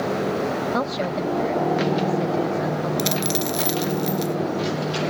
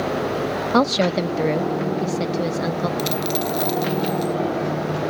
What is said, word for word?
"I'll show them through," he said to his uncle.